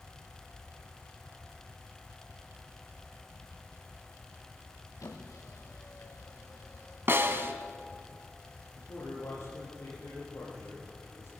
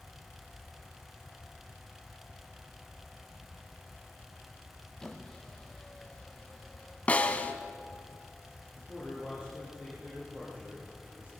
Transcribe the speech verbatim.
Order was complete to departure.